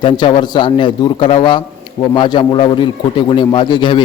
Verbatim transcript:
त्यांच्यावरचा अन्याय दूर करावा व माझ्या मुलावरील खोटे गुन्हे मागे घ्यावे